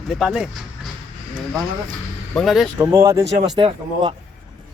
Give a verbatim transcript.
Nepali? Bangladesh. Bangladesh? Kumuha din siya, master. Kumuha.